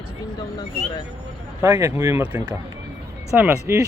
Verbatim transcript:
Windą na górę. Tak jak mówi Martynka. Zamiast iść